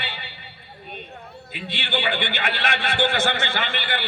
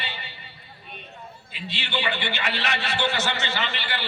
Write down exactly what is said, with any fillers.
इंजीर को पढ़, क्योंकि अल्लाह जिसको कसम में शामिल कर